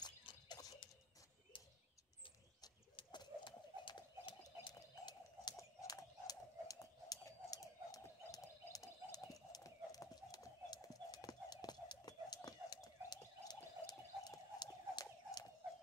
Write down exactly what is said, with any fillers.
(no speech)